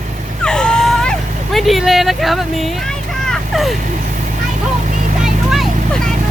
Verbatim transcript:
ไม่ดีเลยนะคะแบบนี้ใช่ค่ะใส่ถูกดีใจด้วยแต่หนู